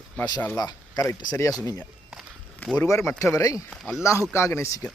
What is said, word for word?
மாஷா அல்லாஹ், correct, சரியாக சொன்னீங்க. ஒருவர் மற்றவரை அல்லாஹுக்காக நேசிக்க